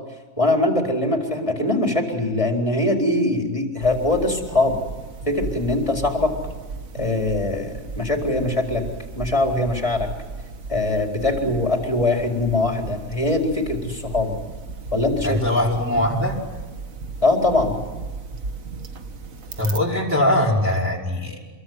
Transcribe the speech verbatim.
وانا عمال بكلمك فاهم اكنها مشاكلي، لان هي دي دي هو ده الصحاب. فكره ان انت صاحبك آه، مشاكله هي مشاكلك، مشاعره هي مشاعرك، آه، بتاكلوا اكل واحد نومه واحده، هي دي فكره الصحاب. ولا انت شايف اكله إيه؟ واحده ام واحده. اه طبعا. طب قول لي انت بقى، انت يعني